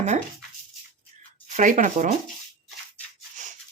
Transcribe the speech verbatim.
நம்ம ஃப்ரை பண்ண போகிறோம்.